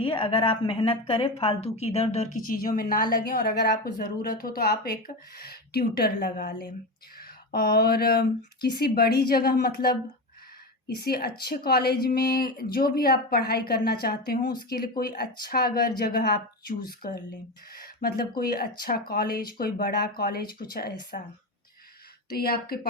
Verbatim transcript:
अगर आप मेहनत करें, फालतू की इधर उधर की चीज़ों में ना लगें, और अगर आपको ज़रूरत हो तो आप एक ट्यूटर लगा लें। और किसी बड़ी जगह, मतलब किसी अच्छे कॉलेज में जो भी आप पढ़ाई करना चाहते हो, उसके लिए कोई अच्छा अगर जगह आप चूज़ कर लें, मतलब कोई अच्छा कॉलेज, कोई बड़ा कॉलेज, कुछ ऐसा, तो ये आपके